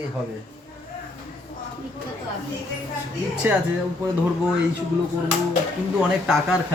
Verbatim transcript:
হবে ইচ্ছে আছে উপরে ধরবো, এইগুলো করবো, কিন্তু অনেক টাকার